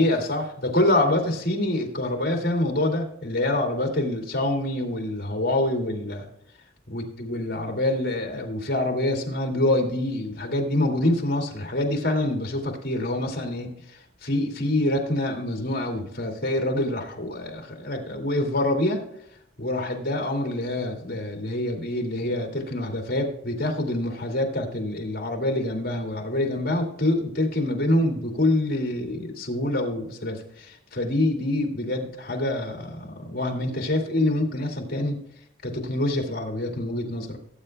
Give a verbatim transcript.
حقيقة صح، ده كل العربيات الصيني الكهربائية فيها الموضوع ده، اللي هي العربيات الشاومي والهواوي وال والت- والعربية اللي وفي عربية اسمها البي واي دي، الحاجات دي موجودين في مصر. الحاجات دي فعلا بشوفها كتير، اللي هو مثلا ايه، في في ركنة مزنوقة قوي، فتلاقي الراجل راح و- رك- وقف بره بيها، وراح اداها امر اللي هي اللي هي بايه، اللي هي تركن لوحدها، فهي بتاخد المحاذاه بتاعت ال- العربيه اللي جنبها والعربيه اللي جنبها، وتركن ما بينهم بكل سهوله وسلاسه. فدي دي بجد حاجه وهم. انت شايف ايه اللي ممكن يحصل تاني كتكنولوجيا في العربيات من وجهه نظرك؟